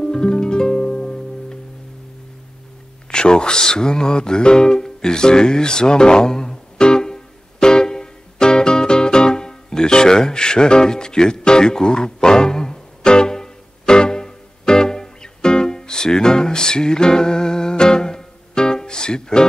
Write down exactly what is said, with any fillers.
Çok sınadı bizi zaman, neçe şehit gitti kurban. Sinesiyle siper